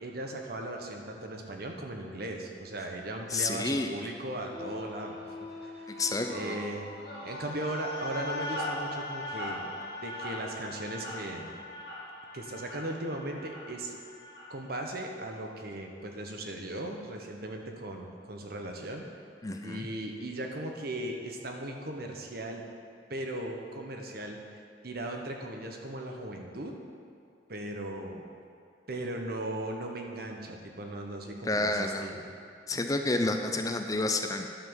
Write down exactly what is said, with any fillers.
Ella sacaba la versión tanto en español como en inglés, o sea, ella ampliaba su Sí, público a todo lado. exacto. Eh, en cambio ahora, ahora no me gusta mucho como que, de que las canciones que, que está sacando últimamente es con base a lo que pues le sucedió recientemente con, con su relación Ujú. y, y ya como que está muy comercial, pero comercial tirado entre comillas como a la juventud, pero, pero no, no me engancha, tipo, no, no soy como de ese Claro. estilo. Siento que las canciones antiguas eran